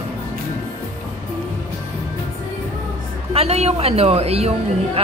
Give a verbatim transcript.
Ano yung ano, yung